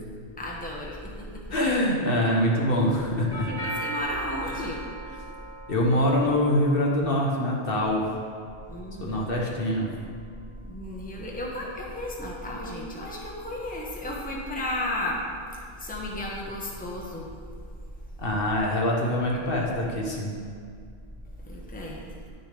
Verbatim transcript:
Adoro. Ah, muito bom. E você mora onde? Eu moro no Rio Grande do Norte, Natal. Sou Hum, nordestino. no Rio Gra- eu, co- eu conheço Natal, gente. Eu acho que eu conheço. Eu fui pra São Miguel do Gostoso, Ah, é relativamente perto daqui, sim. ali perto.